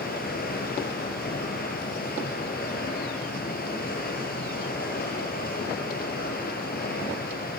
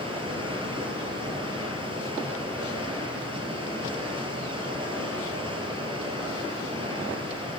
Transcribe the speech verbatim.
(no speech)